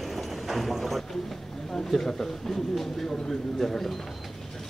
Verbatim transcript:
Jakarta. Jakarta.